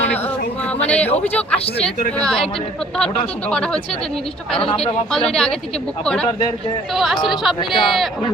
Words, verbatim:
মানে অভিযোগ আসছে একজন প্রত্যাহার পর্যন্ত করা হয়েছে যে নির্দিষ্ট প্যানেলকে অলরেডি আগে থেকে বুক করা। তো আসলে সব মিলে